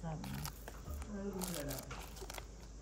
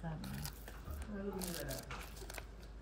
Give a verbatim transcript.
seven.